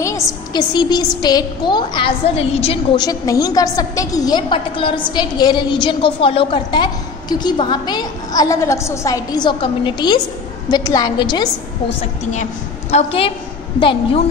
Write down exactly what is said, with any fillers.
किसी भी स्टेट को एज अ रिलीजन घोषित नहीं कर सकते कि ये पर्टिकुलर स्टेट ये रिलीजन को फॉलो करता है, क्योंकि वहाँ पे अलग अलग सोसाइटीज़ और कम्युनिटीज़ विथ लैंग्वेजेस हो सकती हैं. Okay, then you